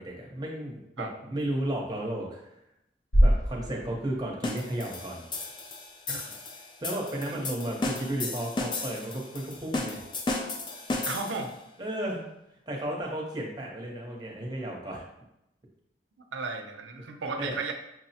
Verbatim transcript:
เด็กๆไม่แบบไม่รู้หลอกเราหรอกแบบคอนเซ็ปต์เขาคือก่อนกินให้เขย่าก่อนแล้วแบบเป็นน้ำมันนมแบบคิดดูดิพอพอเปิดมันก็มันก็พุ่งเลยเขาแบบเออแต่เขาแต่เขาเขียนแปะไว้เลยนะว่าแกให้เขย่าก่อนอะไรเนี่ยปกติเขา